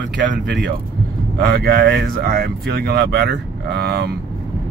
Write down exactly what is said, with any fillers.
with Kevin video. Uh, guys, I'm feeling a lot better. Um,